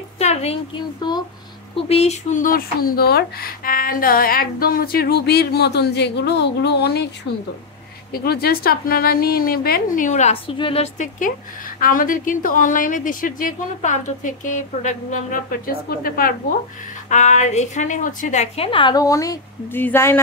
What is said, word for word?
প্রত্যেকটা রিং কিন্তু খুবই সুন্দর সুন্দর অ্যান্ড একদম হচ্ছে রুবির মতন যেগুলো ওগুলো অনেক সুন্দর। এগুলো জাস্ট আপনারা নিয়ে নেবেন নিউ রাসু জুয়েলার্স থেকে। আমাদের কিন্তু অনলাইনে দেশের যে কোনো প্রান্ত থেকে এই প্রোডাক্টগুলো আমরা পারচেস করতে পারবো। আর এখানে হচ্ছে দেখেন আরো অনেক ডিজাইন